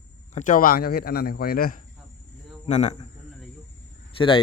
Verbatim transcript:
เขาเจ้าวางเจ้าเฮ็ดอันนั้นให้ข่อยเด้อนั่นน่ะสิได้